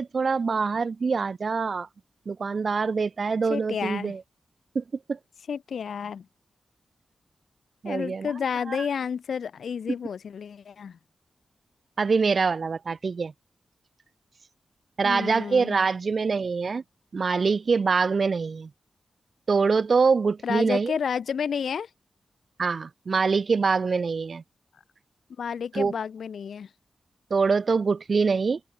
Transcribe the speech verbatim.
थोड़ा बाहर भी आ जा, दुकानदार देता है दोनों शिट यार। चीजें। शिट यार। यार वही है तो ना। ज्यादा ही आंसर इजी पूछ लिया। अभी मेरा वाला बता, ठीक है। राजा के हम्म। राज्य में नहीं है, माली के बाग में नहीं है, तोड़ो तो गुठली राजा नहीं। के राज्य में नहीं है। हाँ, माली के बाग में नहीं है। माली के तो बाग में नहीं है। तोड़ो तो गुठली नहीं,